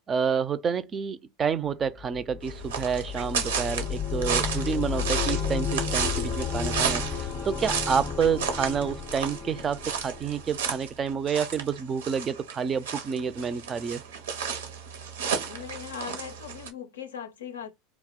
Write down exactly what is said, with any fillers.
अ, होता है ना कि टाइम होता है खाने का कि सुबह, शाम, दोपहर एक रूटीन बना होता है कि इस टाइम से इस टाइम के बीच में खाना खाना है। तो क्या आप खाना उस टाइम के हिसाब से खाती हैं कि अब खाने का टाइम हो गया या फिर बस भूख लगी है तो खा लिया, भूख नहीं है तो मैं नहीं खा रही ऐसे? नहीं, हाँ, मैं तो अपनी भूख के हिसाब से ही खा